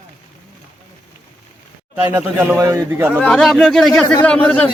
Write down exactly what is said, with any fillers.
চাইনা তো গেল ভাই ওইদিকে। আরে আপনি কি রেখে আছে?